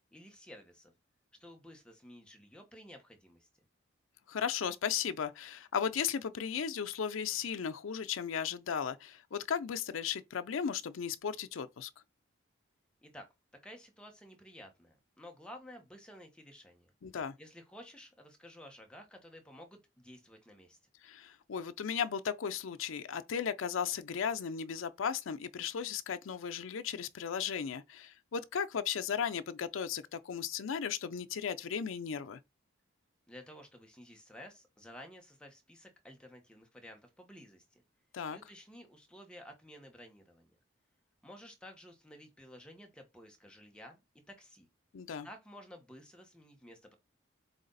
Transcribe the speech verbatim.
или сервисов, чтобы быстро сменить жилье при необходимости. Хорошо, спасибо. А вот если по приезде условия сильно хуже, чем я ожидала, вот как быстро решить проблему, чтобы не испортить отпуск? Итак, такая ситуация неприятная, но главное быстро найти решение. Да. Если хочешь, расскажу о шагах, которые помогут действовать на месте. Ой, вот у меня был такой случай. Отель оказался грязным, небезопасным, и пришлось искать новое жилье через приложение. Вот как вообще заранее подготовиться к такому сценарию, чтобы не терять время и нервы? Для того, чтобы снизить стресс, заранее составь список альтернативных вариантов поблизости и Так. уточни условия отмены бронирования. Можешь также установить приложение для поиска жилья и такси. Да. Так можно быстро сменить место